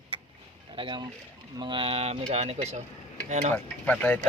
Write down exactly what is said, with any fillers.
Talagang mga mekaniko so. Ayan o. Patay